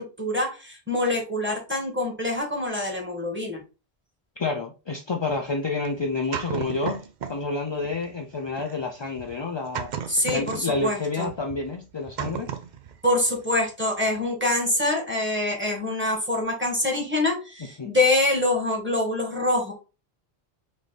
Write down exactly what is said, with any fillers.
estructura molecular tan compleja como la de la hemoglobina. Claro, esto para gente que no entiende mucho como yo, estamos hablando de enfermedades de la sangre, ¿no? La, sí, la, por supuesto. ¿La leucemia también es de la sangre? Por supuesto, es un cáncer, eh, es una forma cancerígena uh-huh. de los glóbulos rojos.